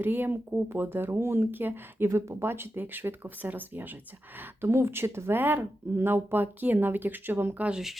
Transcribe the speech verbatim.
підтримку, подарунки, і ви побачите, як швидко все розв'яжеться. Тому в четвер, навпаки, навіть якщо вам кажуть, що